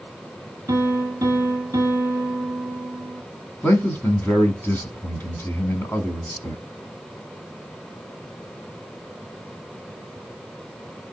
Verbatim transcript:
Life has been very disappointing to him in other respects.